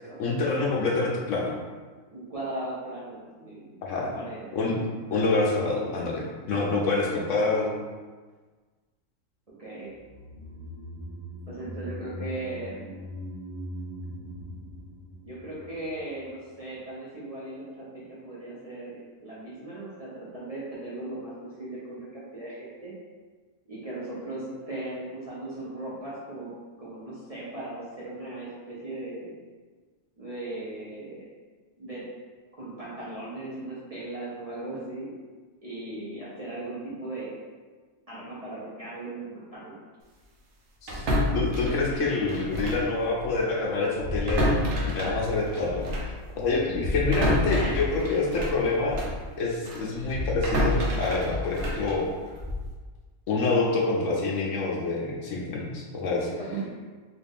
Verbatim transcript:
Un terreno completamente plano. Un cuadrado plano, sí, sin Ajá. paredes. Un, un lugar cerrado, ándale. No, no pueden escapar. Ok, pues entonces yo creo que, yo creo que, no sé, tal vez igual y la estrategia podría ser la misma, o sea, tratar de detenerlos lo más posible con una cantidad de gente y que los otros estén usando sus ropas como, como no sé, para hacer una especie de, de, de, con pantalones, unas telas o algo así, y hacer algún tipo de arma para ahorcarlos y matarlos. ¿Tú, tú crees que el gorila no va a poder agarrar esa tela y nada más aventarla? O sea, yo, genuinamente yo creo que este problema es, es muy parecido a, por ejemplo, un adulto contra cien niños de cinco años. O sea, es,